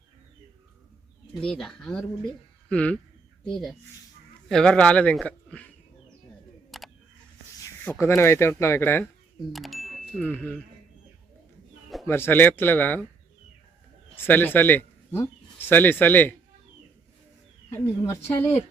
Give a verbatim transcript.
లేదా అంగరబుడ్డి లేదా ఎవరు రాలేదు ఇంకా. ఒక్కదాని అయితే ఉంటున్నావు ఇక్కడ. మరి చలి ఎత్తలేదా? చలి చలి చలి చలి మరి చలి